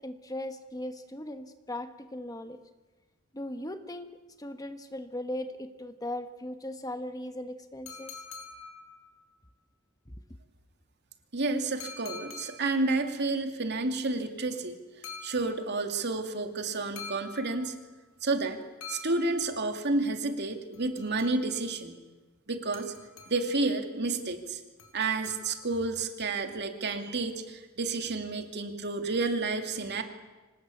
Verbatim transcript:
Interest gives students practical knowledge. Do you think students will relate it to their future salaries and expenses? Yes, of course, and I feel financial literacy should also focus on confidence so that students often hesitate with money decision because they fear mistakes as schools can like can teach decision making through real life scenarios.